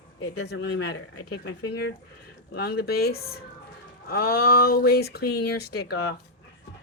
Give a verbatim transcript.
it doesn't really matter. I take my finger along the base. Always clean your stick off.